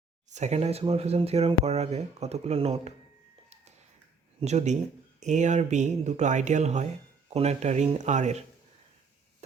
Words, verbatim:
Second isomorphism theorem করার আগে কতগুলো নোট। যদি এ আর বি দুটো আইডিয়াল হয় কোনো একটা রিং আর এর,